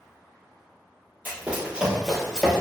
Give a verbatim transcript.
(no speech)